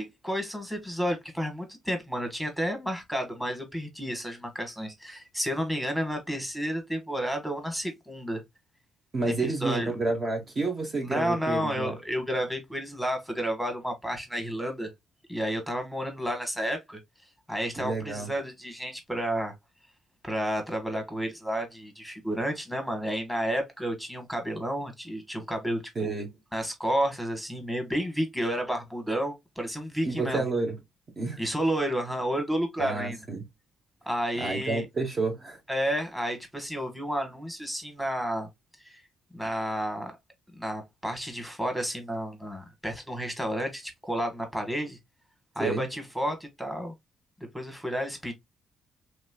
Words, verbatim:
Quais são os episódios? Porque faz muito tempo, mano. Eu tinha até marcado, mas eu perdi essas marcações. Se eu não me engano, é na terceira temporada ou na segunda Mas eles vieram episódio. gravar aqui ou você Não, gravou com não, eles lá? eu, eu gravei com eles lá. Foi gravado uma parte na Irlanda. E aí eu tava morando lá nessa época. Aí eles estavam Legal. precisando de gente pra, pra trabalhar com eles lá de, de figurante, né, mano? Aí na época eu tinha um cabelão, eu ti- tinha um cabelo tipo Sei. nas costas, assim, meio bem viking. Eu era barbudão, parecia um E viking você é mesmo. loiro? E sou loiro, aham, olho do olho claro Ah, ainda. sim. Ah, então Aí, fechou. é, aí tipo assim, eu vi um anúncio assim na, na, na parte de fora, assim, na, na- perto de um restaurante, tipo, colado na parede. Aí eu Sei. bati foto e tal. Depois eu fui lá, eles